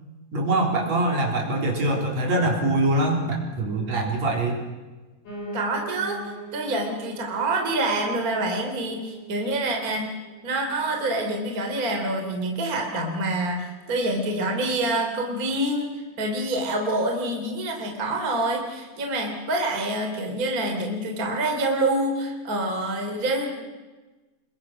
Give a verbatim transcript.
Đúng không? Bạn có làm vậy bao giờ chưa? Tôi thấy rất là vui luôn á. Bạn thử làm như vậy đi. Có chứ, tôi dẫn chị trỏ đi làm rồi mà bạn, thì kiểu như là nó tôi đã dẫn chị trỏ đi làm rồi, thì những cái hoạt động mà tôi dẫn chị trỏ đi ờ, công viên rồi đi dạo bộ thì dĩ nhiên là phải có rồi. Nhưng mà với lại ờ, kiểu như là dẫn chị trỏ ra giao lưu, uh,